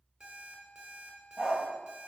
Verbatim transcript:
(no speech)